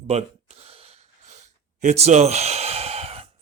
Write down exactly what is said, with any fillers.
But it's uh